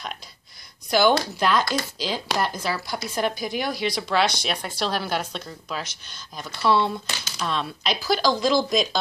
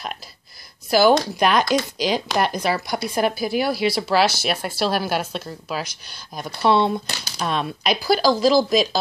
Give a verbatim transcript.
cut. So that is it. That is our puppy setup video. Here's a brush. Yes, I still haven't got a slicker brush. I have a comb. Um, I put a little bit of